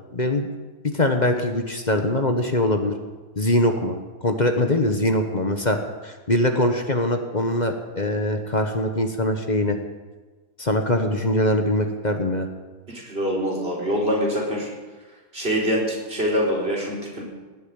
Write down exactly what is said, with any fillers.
Benim bir tane belki güç isterdim ben. O da şey olabilir. Zihin okuma. Kontrol etme değil de zihin okuma. Mesela biriyle konuşurken ona, onunla e, karşındaki insanın şeyini, sana karşı düşüncelerini bilmek isterdim ya. Hiç güzel olmazdı abi. Yoldan geçerken şu şey diyen tip şeyler de olur ya, şunun tipin.